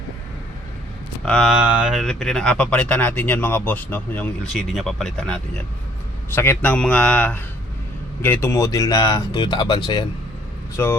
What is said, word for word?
Uh, ah, papalitan natin yan mga boss, no? Yung L C D nya papalitan natin yan. Sakit ng mga ganitong model na Toyota Avanza yan. So